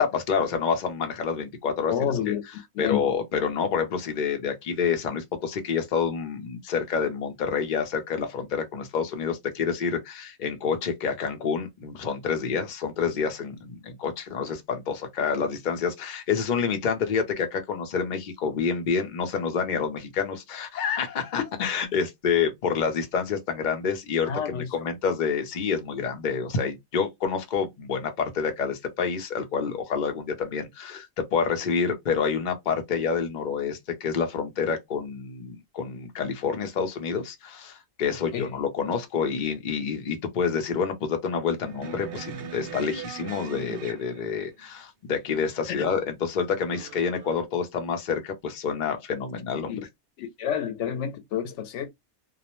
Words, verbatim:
etapas, claro, o sea, no vas a manejar las veinticuatro horas, oh, que, pero, pero no, por ejemplo, si de, de aquí de San Luis Potosí, que ya he estado cerca de Monterrey, ya cerca de la frontera con Estados Unidos, te quieres ir en coche que a Cancún, son tres días, son tres días en, en coche, ¿no? Es espantoso acá, las distancias, ese es un limitante, fíjate que acá conocer México bien, bien, no se nos da ni a los mexicanos, este, por las distancias tan grandes, y ahorita ah, que me comentas de, sí, es muy grande, o sea, yo conozco buena parte de acá de este país, al cual ojalá algún día también te pueda recibir, pero hay una parte allá del noroeste que es la frontera con, con California, Estados Unidos, que eso yo no lo conozco, y, y, y tú puedes decir, bueno, pues date una vuelta, no, hombre, pues está lejísimos de, de, de, de, de aquí, de esta ciudad. Entonces ahorita que me dices que allá en Ecuador todo está más cerca, pues suena fenomenal, hombre. Literal, literalmente todo está cerca.